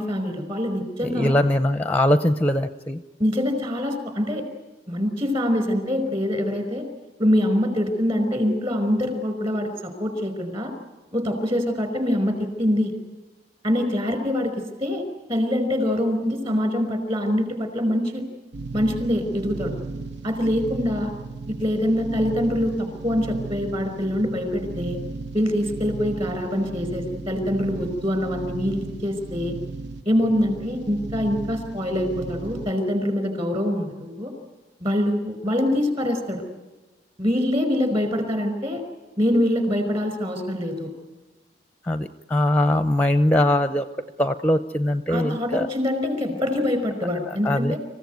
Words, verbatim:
ఫ్యామిలీలో. వాళ్ళు నిజంగా ఇలా నేను ఆలోచించలేదు యాక్చువల్లీ. నిజంగా చాలా స్పా అంటే మంచి ఫ్యామిలీస్ అంటే ఇప్పుడు ఏదో ఎవరైతే ఇప్పుడు మీ అమ్మ తిడుతుందంటే ఇంట్లో అందరూ కూడా కూడా వాడికి సపోర్ట్ చేయకుండా, "నువ్వు తప్పు చేసావు కాబట్టే మీ అమ్మ తిట్టింది" అనే క్లారిటీ వాడికిస్తే తల్లంటే గౌరవం ఉంటుంది. సమాజం పట్ల అన్నిటి పట్ల మంచి మనిషి కింద ఎదుగుతాడు. అది లేకుండా ఇట్లా ఏదన్నా తల్లిదండ్రులు తప్పు అని చెప్పి వాడి పిల్లోడిని భయపెడితే, వీళ్ళు తీసుకెళ్ళిపోయి గారాబం చేసేసి తల్లిదండ్రులు వద్దు అన్నవన్నీ వీళ్ళిచ్చేస్తే ఏమవుతుందంటే ఇంకా ఇంకా స్పాయిల్ అయిపోతాడు. తల్లిదండ్రుల మీద గౌరవం ఉండదు. వాళ్ళు వాళ్ళని తీసి పారేస్తాడు. వీళ్ళే వీళ్ళకి భయపడతారంటే నేను వీళ్ళకి భయపడాల్సిన అవసరం లేదు. అది. ఆ మైండ్ అది ఒక్కటి థాట్‌లో వచ్చిందంటే ఆ థాట్ ఇంకా వచ్చిందంటే ఇంకెప్పటికి భయపడ్డు వాడు. అదే. ఎందుకంటే